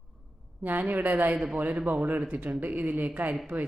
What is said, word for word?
ഞാനിവിടെ ഇതാ ഇതുപോലെ ഒരു ബൗൾ എടുത്തിട്ടുണ്ട്. ഇതിലേക്ക് അരിപ്പ്